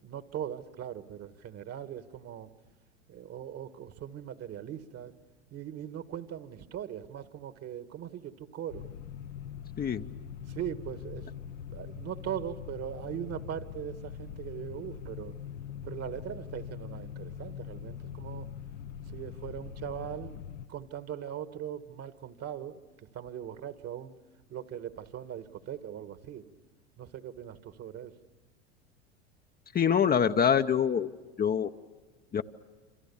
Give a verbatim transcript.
no todas, claro, pero en general es como, eh, o, o- o son muy materialistas y, y no cuentan una historia, es más como que, ¿cómo has dicho tú, coro? Sí, Sí, pues es, no todos, pero hay una parte de esa gente que yo digo, uff, pero, pero la letra no está diciendo nada interesante, realmente es como si fuera un chaval contándole a otro mal contado, que está medio borracho aún, lo que le pasó en la discoteca o algo así. No sé qué opinas tú sobre eso. sí, no, la verdad yo, yo,